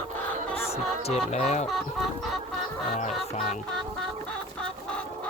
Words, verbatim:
สิบเจ็ดแล้วได้ฟัง